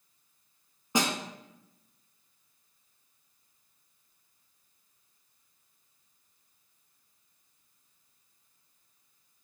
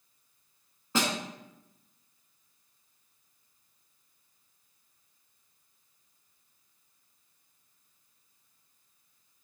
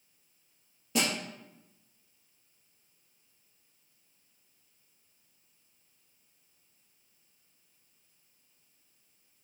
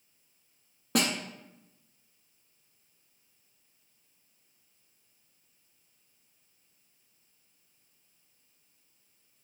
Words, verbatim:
(no speech)